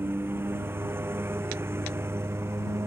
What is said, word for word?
(no speech)